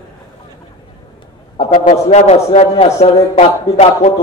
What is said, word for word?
आता बसल्या बसल्या मी असं एक बातमी दाखवतो.